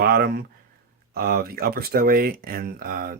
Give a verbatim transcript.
bottom of the upper stairway and uh,